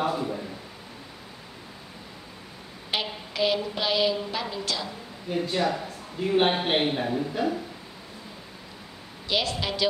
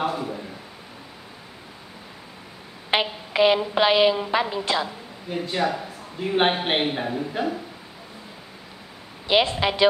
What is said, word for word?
How do you? I can play badminton. Good job. Do you like playing badminton? Yes, I do.